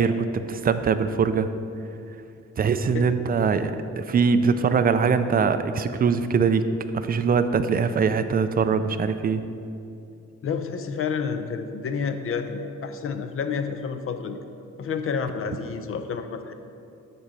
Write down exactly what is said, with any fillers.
كنت بتستمتع بالفرجة، تحس ان انت في بتتفرج على حاجة انت اكسكلوزيف كده ليك، مفيش اللي هو انت تلاقيها في اي حتة تتفرج مش عارف ايه. لا بتحس فعلا ان كانت الدنيا دي احسن الافلام، هي في افلام الفتره دي، افلام كريم عبد العزيز وافلام احمد حلمي.